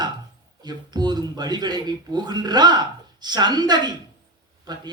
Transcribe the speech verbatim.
எப்போதும் வழி விளைவி போகின்றா சந்ததி பற்றிய